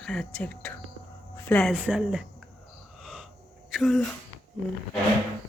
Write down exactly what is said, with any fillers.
দেখা যাচ্ছে একটু ফ্ল্যাশ জ্বাললে। চলো